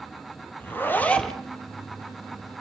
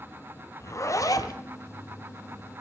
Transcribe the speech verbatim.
(no speech)